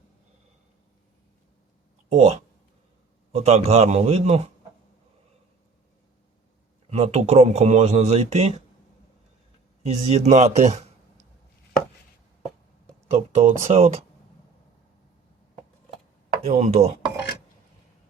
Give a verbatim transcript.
О! Отак гарно видно. На ту кромку можна зайти і з'єднати. Тобто оце от і ондо.